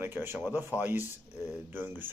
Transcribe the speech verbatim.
aşamada faiz e, döngüsü